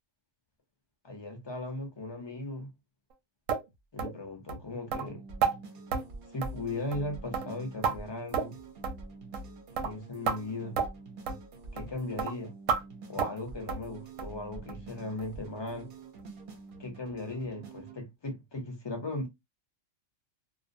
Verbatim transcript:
Ayer estaba hablando con un amigo y me preguntó como que si pudiera ir al pasado y cambiar algo que hice en mi vida, ¿qué cambiaría? O algo que no me gustó, algo que hice realmente mal, ¿qué cambiaría? Y pues te, te, te quisiera preguntar